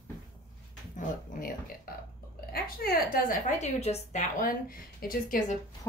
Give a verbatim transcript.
Look, let me look it up. Actually, that doesn't. If I do just that one, it just gives a